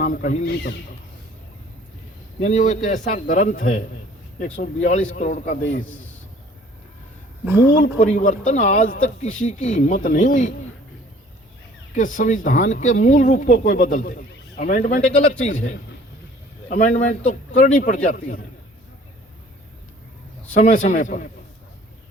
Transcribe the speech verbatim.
नाम कहीं नहीं चलता। यानी वो एक ऐसा ग्रंथ है, एक सौ बयालीस करोड़ का देश, मूल परिवर्तन आज तक किसी की हिम्मत नहीं हुई कि संविधान के मूल रूप को कोई बदल दे। अमेंडमेंट एक अलग चीज है, अमेंडमेंट तो करनी पड़ जाती है समय समय पर।